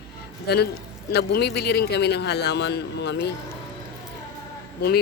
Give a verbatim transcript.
Ganun, na bumibili rin kami ng halaman, mga mi. Bumibili